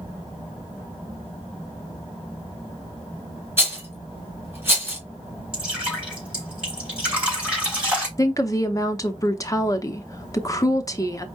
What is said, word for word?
Think of the amount of brutality, the cruelty at